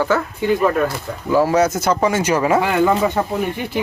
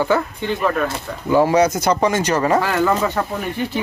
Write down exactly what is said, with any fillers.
হাতা three quarter হাতা লম্বা আছে ছাপ্পান্ন ইঞ্চি হবে না হ্যাঁ লম্বা ছাপ্পান্ন ইঞ্চি